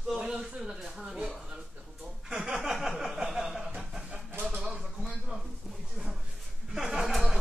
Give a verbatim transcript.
俺が映るだけで花火が上がるって本当？またわざわざコメント欄一番